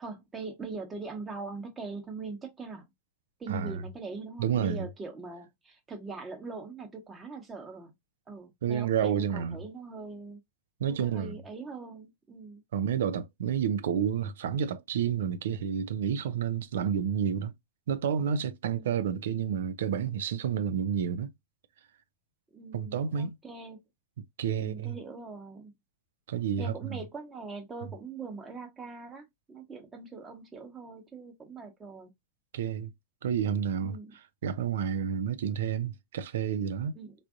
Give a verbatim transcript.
Thôi, bây, bây giờ tôi đi ăn rau, ăn trái cây cho nguyên chất cho rồi. Tin gì À, mấy cái đấy đúng đúng không? Bây rồi, giờ kiểu mà thực giả lẫn lộn này tôi quá là sợ rồi. Ừ, cứ nghe ăn ông kể rau tôi cho còn rồi. thấy nó hơi, Nói hơi, chung là hơi ấy hơn. Ừ. còn mấy đồ tập, mấy dụng cụ thực phẩm cho tập gym rồi này kia thì tôi nghĩ không nên lạm dụng nhiều đâu. Nó tốt, nó sẽ tăng cơ rồi này kia, nhưng mà cơ bản thì sẽ không nên lạm dụng nhiều đó, Ừ. không tốt mấy. Ok, Ok, tôi hiểu rồi. có gì Thì cũng mệt không? quá nè, tôi cũng vừa mới ra ca đó. Nói chuyện tâm sự ông xỉu thôi chứ cũng mệt rồi. Ok, có gì hôm nào Ừ. gặp ở ngoài rồi nói chuyện thêm cà phê gì đó. Ừ.